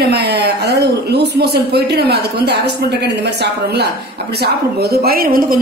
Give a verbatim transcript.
நம்ம அதாவது loose motion போயிட்டு நம்ம அதுக்கு வந்து அரெஸ்ட் பண்றதுக்கு இந்த மாதிரி சாப்பிடுறோம்ல, அப்படி சாப்பிடும்போது வயிறு வந்து கொஞ்சம்